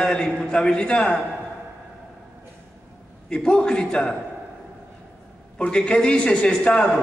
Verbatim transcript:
L'imputabilità ipocrita, porque ¿qué dice ese Estado?